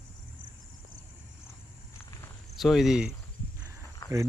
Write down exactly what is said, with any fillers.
so ఇది